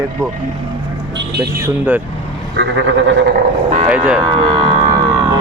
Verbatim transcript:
দেখবো বেশ সুন্দর এই যে